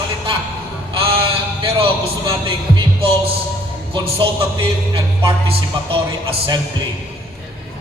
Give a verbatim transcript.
Uh, pero gusto nating People's Consultative and Participatory Assembly.